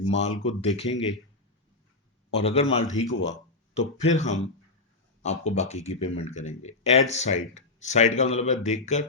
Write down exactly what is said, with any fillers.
माल को देखेंगे और अगर माल ठीक हुआ तो फिर हम आपको बाकी की पेमेंट करेंगे। एट साइट, साइट का मतलब है देखकर